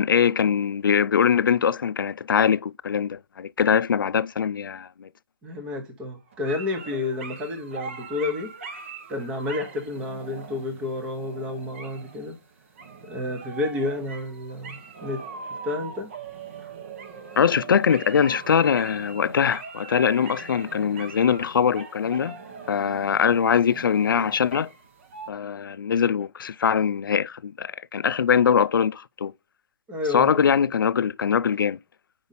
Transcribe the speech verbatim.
ايه كان بي- بيقول ان بنته اصلا كانت تتعالج والكلام ده، بعد كده عرفنا بعدها بسنه ان هي ماتت. هي ماتت اه. كان يا ابني في لما خد البطولة دي كان عمال يحتفل مع بنته وبيجروا وراه وبيلعبوا مع بعض كده آه، في فيديو يعني على النت. شفتها انت؟ اه شفتها، كانت قديمة، انا شفتها ل- وقتها وقتها لانهم اصلا كانوا منزلين الخبر والكلام ده، فقال انه عايز يكسب النهائي عشاننا، فنزل وكسب فعلا النهائي. خد... كان اخر باين دوري ابطال انتوا خدتوه، بس هو ايوه. راجل يعني كان راجل كان راجل جامد.